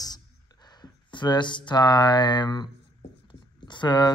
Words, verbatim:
first time, first